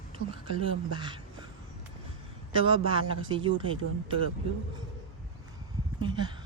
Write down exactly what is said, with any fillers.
ทุ่งก็เริ่มบานแต่ว่าบานแล้วก็สิอยู่ได้โดนเติบอยู่นี่นะ